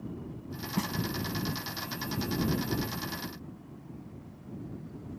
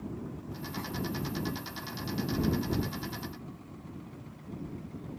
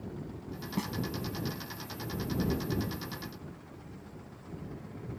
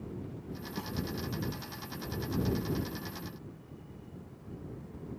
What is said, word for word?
(no speech)